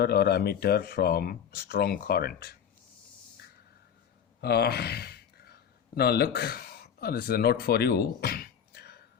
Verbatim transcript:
or ammeter from strong current. Uh, now look, this is a note for you.